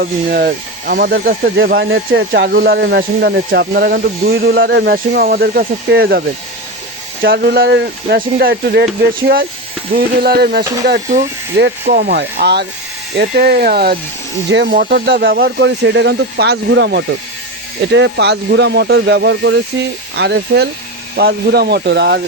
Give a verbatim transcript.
আমাদের কাছ থেকে যে ভাই নিচ্ছে চার রুলারের মেশিনটা নিচ্ছে, আপনারা কিন্তু দুই রুলারের মেশিনও আমাদের কাছে পেয়ে যাবেন। চার রুলারের মেশিনটা একটু রেট বেশি হয়, দুই রুলারের মেশিনটা একটু রেট কম হয়। আর এতে যে মোটরটা ব্যবহার করি সেটা কিন্তু পাঁচ ঘোড়া মোটর, এতে পাঁচ ঘোড়া মোটর ব্যবহার করেছি, আর এফ এল পাঁচ ঘোড়া মোটর। আর